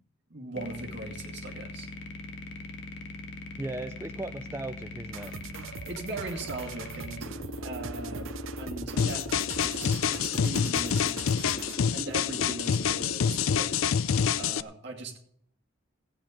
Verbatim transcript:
one of the greatest, I guess. Yeah, it's, it's quite nostalgic, isn't it? It's very nostalgic, and, uh, and yeah. And everything uh, I just,